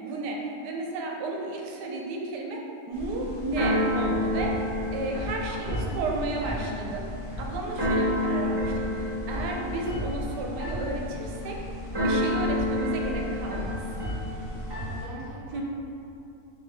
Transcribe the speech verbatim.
Bu ne? Ve mesela onun ilk söylediği kelime mu ne oldu ve e, her şeyi sormaya başladı. Ablamla şöyle bir karar almıştı. Eğer biz ona sormayı öğretirsek bir şey öğretmemize gerek kalmaz.